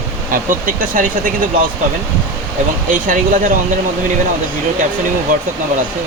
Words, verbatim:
হ্যাঁ, প্রত্যেকটা শাড়ির সাথে কিন্তু ব্লাউজ পাবেন। এবং এই শাড়িগুলো যারা অনলাইনের মাধ্যমে নেবেন, আমাদের ভিডিওর ক্যাপশনে এবং হোয়াটসঅ্যাপ নাম্বার আছে,